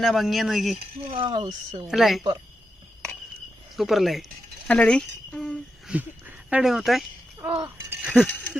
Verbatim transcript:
എന്നാ ഭംഗിയാന്ന് നോക്കി അല്ലേ, സൂപ്പർ അല്ലേ, അല്ലടി അല്ലേ മുത്തേ.